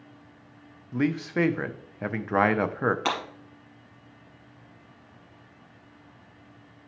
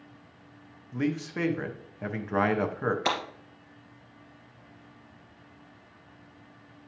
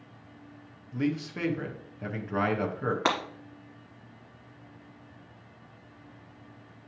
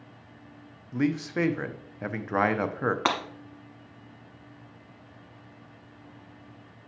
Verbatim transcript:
Leif's favorite, having dried up her.